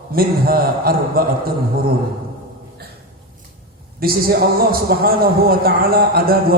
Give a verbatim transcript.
minha arba'atun hurun. Di sisi Allah Subhanahu wa taala ada dua